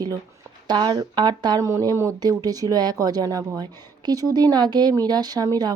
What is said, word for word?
ছিল, তার আর তার মনের মধ্যে উঠেছিল এক অজানা ভয়। কিছুদিন আগে মীরার স্বামী